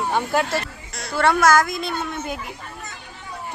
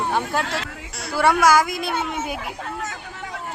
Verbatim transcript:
આમ કરતો તું રમવા આવી નહીં મમ્મી ભેગી.